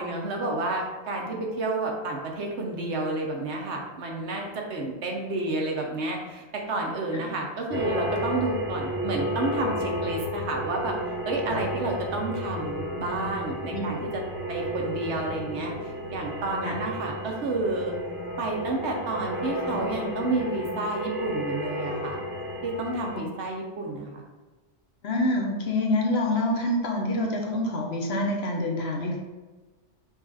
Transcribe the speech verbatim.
เนอะแล้วบอกว่าการที่ไปเที่ยวแบบต่างประเทศคนเดียวอะไรแบบเนี้ยค่ะมันน่าจะตื่นเต้นดีอะไรแบบเนี้ยแต่ก่อนอื่นน่ะค่ะก็คือเราก็ต้องดูก่อนเหมือนต้องทำเช็กลิสต์อะค่ะว่าแบบเฮ้ยอะไรที่เราจะต้องทำบ้างในอืมการที่จะไปคนเดียวอะไรอย่างเงี้ยอย่างตอนนั้นน่ะค่ะก็คือไปตั้งแต่ตอนที่เขายังต้องมีวีซาญี่ปุ่นอยู่เลยอะค่ะที่ต้องทำวีซาญี่ปุ่นน่ะค่ะ อาโอเคงั้นลองเล่าขั้นตอนที่เราจะต้องขอวีซาในการเดินทางให้